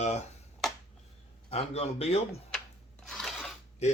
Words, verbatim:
uh, I'm going to build.